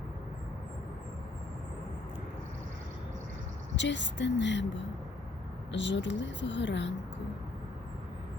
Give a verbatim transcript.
Чисте небо журливого ранку